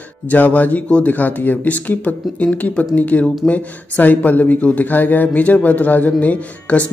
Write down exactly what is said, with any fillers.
जाबाजी को दिखाती है। इसकी पत्नी इनकी पत्नी के रूप में साई पल्लवी को दिखाया गया है। मेजर वरदराजन ने कश्मीर